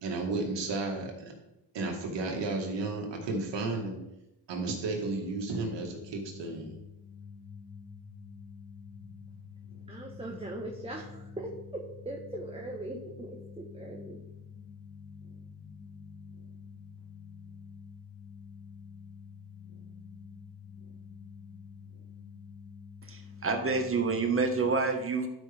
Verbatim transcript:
and I went inside and I forgot y'all was young. I couldn't find him. I mistakenly used him as a kickstand. I'm so done with y'all. It's too early. It's too early. I bet you when you met your wife, you